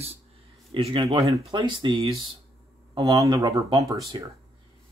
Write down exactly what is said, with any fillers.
is you're going to go ahead and place these along the rubber bumpers here.